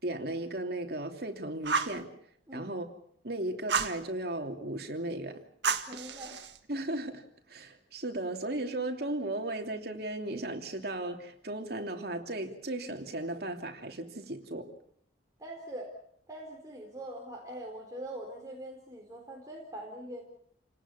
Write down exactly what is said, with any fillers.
点了一个那个沸腾鱼片，然后那一个菜就要五十美元。是的，所以说中国胃在这边，你想吃到中餐的话，最最省钱的办法还是自己做。但是但是自己做的话，哎，我觉得我在这边自己做饭最烦的也